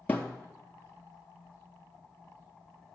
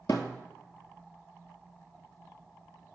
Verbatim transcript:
(no speech)